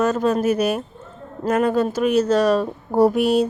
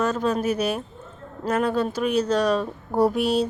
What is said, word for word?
ಬಂದಿದೆ ನನಗಂತೂ ಇದು ಗೋಬಿ